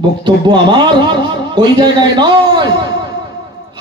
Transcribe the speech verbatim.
বক্তব্য আমার ওই জায়গায় নয়।